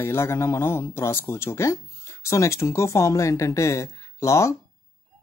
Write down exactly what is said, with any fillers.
ఇలాగన్నా మనం రాసుకోవచ్చు. Okay, so next ఇంకో ఫార్ములా ఏంటంటే లాగ్